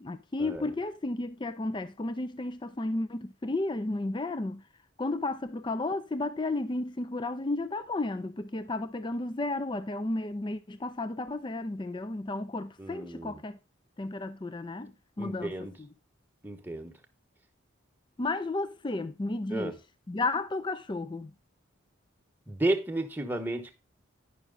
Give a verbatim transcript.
Aqui, É, porque assim, o que, que acontece? Como a gente tem estações muito frias no inverno, quando passa para o calor, se bater ali vinte e cinco graus, a gente já está morrendo, porque estava pegando zero, até o me- mês passado estava zero, entendeu? Então o corpo sente hum, qualquer temperatura, né? Mudança entendo, assim. entendo. Mas você, me Ah, diz, gato ou cachorro? definitivamente